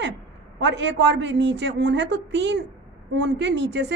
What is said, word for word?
और एक और भी नीचे ऊन है, तो तीन ऊन के नीचे से